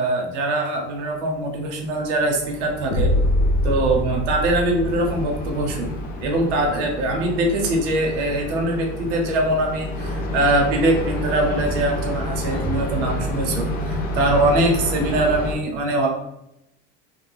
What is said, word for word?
যারা বিভিন্ন রকম মোটিভেশনাল যারা স্পিকার থাকে তো তাদের আমি বিভিন্ন রকম বক্তব্য শুনি এবং তাদের আমি দেখেছি যে এই ধরনের ব্যক্তিদের যেমন আমি বিবেক বিন্দ্রা বলে যে একজন আছে, তুমি হয়তো নাম শুনেছো, তার অনেক সেমিনার আমি মানে